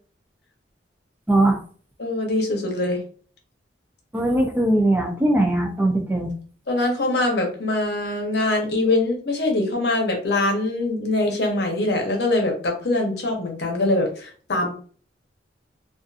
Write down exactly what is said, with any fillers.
เหรอเออดีสุดๆเลยเฮ้ยไม่เคยเลยอ่ะที่ไหนอ่ะตอนไปเจอตอนนั้นเขามาแบบมางานอีเวนต์ไม่ใช่ดิเขามาแบบร้านในเชียงใหม่นี่แหละแล้วก็เลยแบบกับเพื่อนชอบเหมือนกันก็เลยแบบตาม